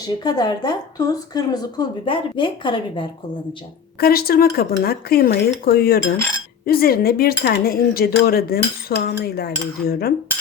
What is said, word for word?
kaşığı kadar da tuz, kırmızı pul biber ve karabiber kullanacağım. Karıştırma kabına kıymayı koyuyorum. Üzerine bir tane ince doğradığım soğanı ilave ediyorum.